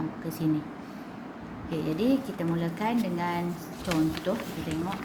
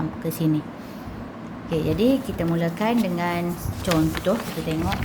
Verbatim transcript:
ke sini. Okey, jadi kita mulakan dengan contoh. Kita tengok